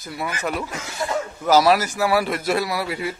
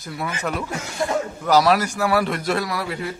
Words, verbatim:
চিন্মোহন চালোঁ। আমাৰ নিচিনা মানে ধৈৰ্যশীল মানুহ পৃথিৱীত